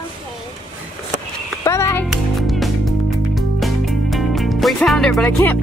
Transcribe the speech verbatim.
Okay. Bye-bye. We found her, but I can't